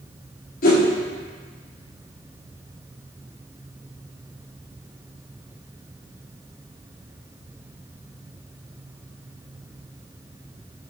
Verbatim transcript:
(no speech)